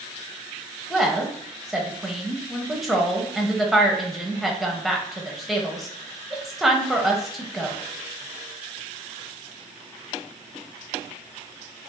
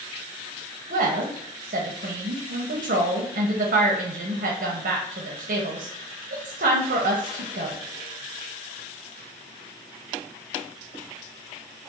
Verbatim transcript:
"Well," said the Queen, when the Troll and the fire engine had gone back to their stables, "it's time for us to go."